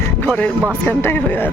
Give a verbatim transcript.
ঘরের মাঝখানটাই হয়ে আছে।